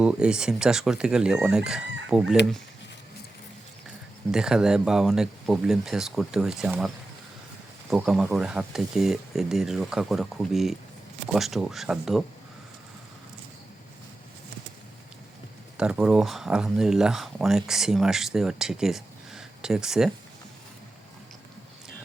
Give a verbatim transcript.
তো এই সিম চাষ করতে গেলে অনেক প্রবলেম দেখা দেয় বা অনেক প্রবলেম ফেস করতে হয়েছে আমার। পোকামাকড়ের হাত থেকে এদের রক্ষা করা খুবই কষ্টসাধ্য। তারপরও আলহামদুলিল্লাহ অনেক সিম আসছে ঠেকে ঠেকছে।